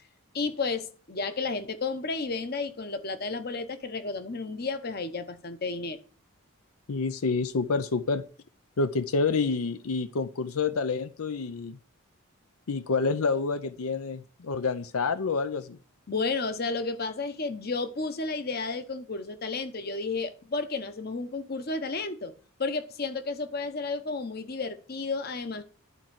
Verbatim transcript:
Y pues ya que la gente compre y venda y con la plata de las boletas que recaudamos en un día, pues ahí ya es bastante dinero. Y sí, súper, súper. Pero qué chévere. Y, y concurso de talento y, y cuál es la duda que tiene, organizarlo o algo así. Bueno, o sea, lo que pasa es que yo puse la idea del concurso de talento. Yo dije, ¿por qué no hacemos un concurso de talento? Porque siento que eso puede ser algo como muy divertido. Además,